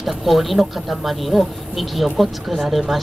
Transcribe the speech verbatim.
氷の塊を右横作られました。